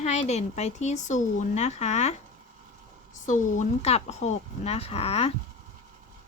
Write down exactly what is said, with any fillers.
ให้เด่นไปที่ศูนย์นะคะศูนย์กับหกนะคะ